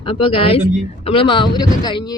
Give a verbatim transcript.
അപ്പൊ ഗായ്സ് നമ്മള് മാവൂരൊക്കെ കഴിഞ്ഞ്